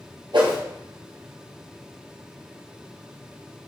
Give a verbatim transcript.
(no speech)